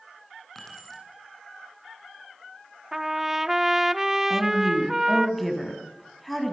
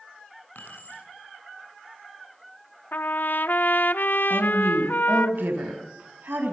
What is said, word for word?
And you, oh giver, how did